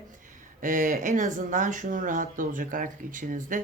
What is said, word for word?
Ee, en azından şunun rahatlığı olacak artık içinizde.